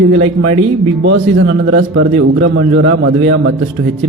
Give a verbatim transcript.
Like ಮಾಡಿ. Big boss season ಹನ್ನೊಂದರ ಸ್ಪರ್ಧೆ ಉಗ್ರ ಮಂಜುರ ಮದುವೆಯ ಮತ್ತಷ್ಟು ಹೆಚ್ಚಿನ